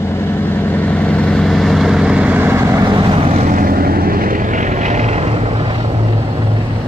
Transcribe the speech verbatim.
(no speech)